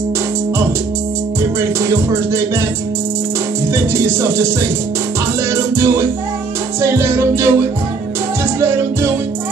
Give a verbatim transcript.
Oh, get ready for your first day back. You think to yourself, just say, I let them do it. Say, let them do it. Just let them do it.